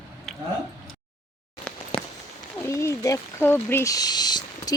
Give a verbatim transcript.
এই দেখো বৃষ্টি।